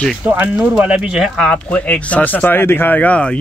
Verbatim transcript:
तो अन्नूर वाला भी जो है आपको एकदम सस्ता ही दिखाएगा।